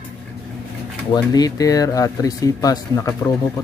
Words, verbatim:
one liter at uh, three sipas, naka promo po